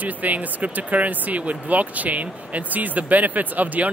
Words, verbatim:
do things, cryptocurrency with blockchain, and sees the benefits of the